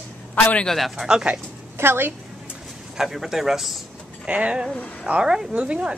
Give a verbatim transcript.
I wouldn't go that far. Okay. Kelly? Happy birthday, Russ. And, alright, moving on.